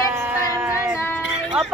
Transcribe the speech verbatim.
Next time, nanay.